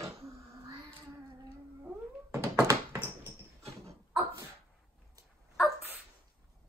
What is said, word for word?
Up. Up.